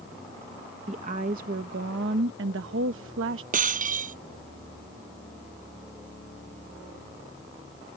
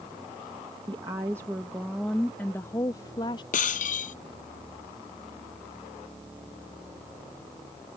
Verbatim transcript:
The eyes were gone, and the whole flesh